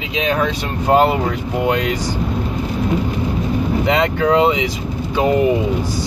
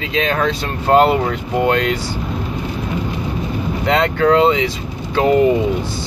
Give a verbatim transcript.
To get her some followers, boys. That girl is goals.